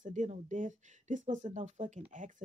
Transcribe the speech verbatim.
accidental death. This wasn't no fucking accident.